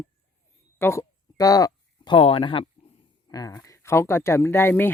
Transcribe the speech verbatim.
ก็ก็พอนะครับอ่าเขาก็จะได้ไม่